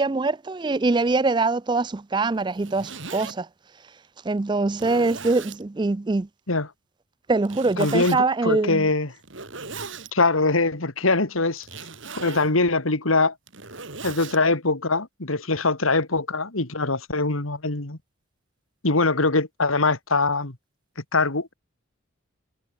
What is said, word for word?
muerto y, y le había heredado todas sus cámaras y todas sus cosas. Entonces, y, y yeah. te lo juro, yo también pensaba en... Porque, el... claro, eh, ¿por qué han hecho eso? Pero también la película es de otra época, refleja otra época, y claro, hace unos años. Y bueno, creo que además está, está